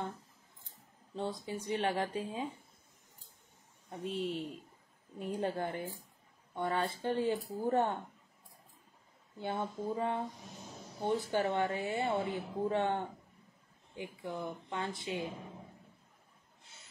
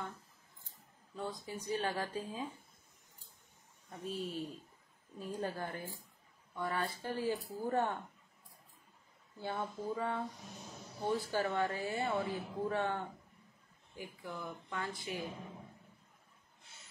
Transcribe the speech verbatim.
Knows pins भी लगाते हैं, अभी नहीं लगा रहे। और आजकल ये पूरा यहाँ पूरा होल्स करवा रहे हैं और ये पूरा एक पाँच छः